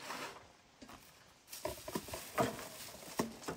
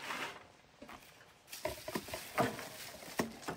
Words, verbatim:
(no speech)